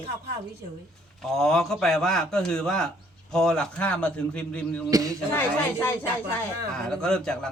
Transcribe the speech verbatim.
ข้าวข้าวเฉยอ๋อเขาแปลว่าก็คือว่าพอหลักห้ามาถึงริมริมตรงนี้ใช่ไหมใช่ใช่ใช่ใช่อ่าแล้วก็เริ่มจากหลัก